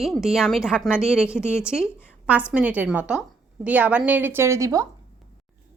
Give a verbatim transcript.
দিয়ে আমি ঢাকনা দিয়ে রেখে দিয়েছি পাঁচ মিনিটের মতো, দিয়ে আবার নেড়ে চেড়ে দিব।